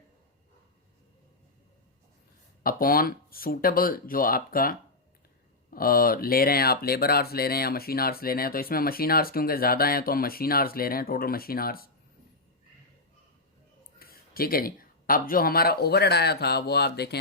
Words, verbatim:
Upon suitable जो आपका आ, ले रहे हैं आप, लेबर आवर्स ले रहे हैं या मशीन आवर्स ले रहे हैं, तो इसमें मशीन आवर्स क्योंकि ज़्यादा हैं तो हम मशीन आवर्स ले रहे हैं, टोटल मशीन आवर्स। ठीक है जी। अब जो हमारा ओवरहेड आया था वो आप देखें